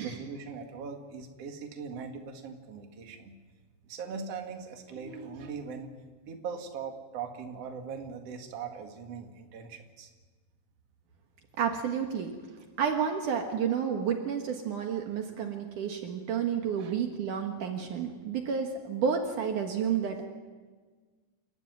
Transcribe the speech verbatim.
Resolution at work is basically ninety percent communication. Misunderstandings escalate only when people stop talking or when they start assuming intentions. Absolutely. I once, uh, you know, witnessed a small miscommunication turn into a week long tension because both sides assumed that